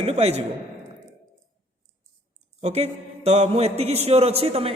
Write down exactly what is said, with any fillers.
पाइजिवो। Okay तो मु एतिकी sure अच्छी तुम